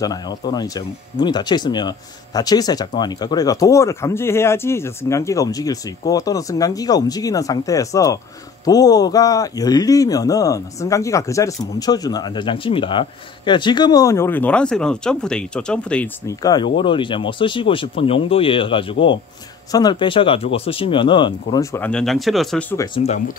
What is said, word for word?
잖아요. 또는 이제 문이 닫혀 있으면 닫혀 있어야 작동하니까. 그러니까 도어를 감지해야지 이제 승강기가 움직일 수 있고, 또는 승강기가 움직이는 상태에서 도어가 열리면은 승강기가 그 자리에서 멈춰주는 안전장치입니다. 그러니까 지금은 요렇게 노란색으로 점프덱 있죠. 점프덱 있으니까 요거를 이제 뭐 쓰시고 싶은 용도에 가지고 선을 빼셔가지고 쓰시면은 그런 식으로 안전장치를 쓸 수가 있습니다.